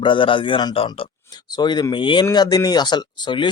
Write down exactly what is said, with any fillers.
Brother అది అని అంటూ ఉంటారు. సో ఇది మెయిన్గా దీన్ని అసలు సొల్యూషన్